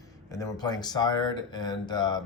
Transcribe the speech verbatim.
and then we're playing Sired, and uh,